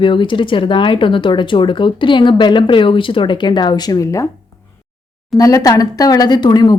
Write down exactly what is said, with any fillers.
ഉപയോഗിച്ചിട്ട് ചെറുതായിട്ടൊന്ന് തുടച്ചു കൊടുക്കുക. ഒത്തിരി അങ്ങ് ബലം പ്രയോഗിച്ച് തുടയ്ക്കേണ്ട ആവശ്യമില്ല. നല്ല തണുത്ത വെള്ളത്തിൽ തുണി